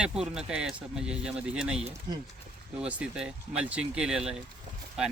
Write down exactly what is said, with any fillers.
पूर्ण काय असं म्हणजे ह्याच्यामध्ये हे नाहीये, व्यवस्थित आहे. मल्चिंग केलेलं आहे.